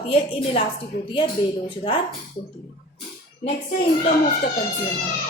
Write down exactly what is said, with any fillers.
होती है, इनइलास्टिक होती है, बेलोचदार होती है। नेक्स्ट है इनकम ऑफ द कंज्यूमर।